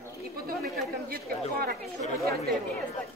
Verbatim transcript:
И потом нехай там детки в парах, что хотят.